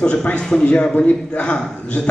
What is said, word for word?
To, że państwo nie działa, bo nie... Aha, że